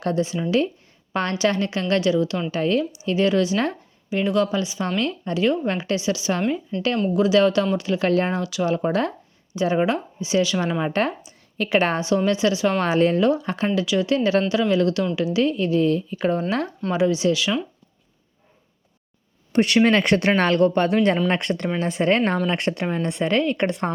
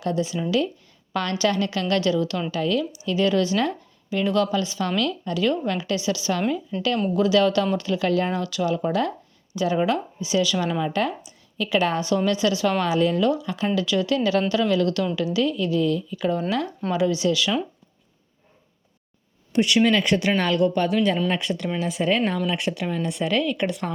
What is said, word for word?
ఏకాదశి నుండి పాంచాహ్నికంగా జరుగుతూ ఉంటాయి. ఇదే రోజున వేణుగోపాల స్వామి మరియు వెంకటేశ్వర స్వామి అంటే ముగ్గురు దేవతామూర్తుల కళ్యాణోత్సవాలు కూడా జరగడం విశేషం అన్నమాట. ఇక్కడ సోమేశ్వర స్వామి ఆలయంలో అఖండ జ్యోతి నిరంతరం వెలుగుతూ ఉంటుంది. ఇది ఇక్కడ ఉన్న మరో విశేషం. పుష్యమి నక్షత్రం నాలుగో పాదం జన్మ నక్షత్రమైనా సరే నామ నక్షత్రమైనా సరే ఇక్కడ స్వామి